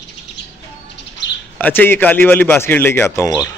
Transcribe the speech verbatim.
अच्छा, ये काली वाली बास्केट लेके आता हूँ और